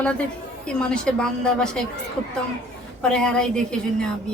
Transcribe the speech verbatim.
মানুষের বান্দা বাসায় কাজ করতাম, পরে হারাই দেখে জন্য